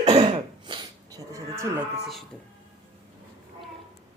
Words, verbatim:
সাথে সাথে চিল্লাইতেছি শুধু।